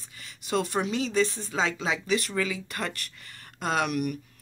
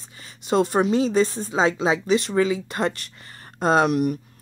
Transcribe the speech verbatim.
So for me, this is like, like this really touched um,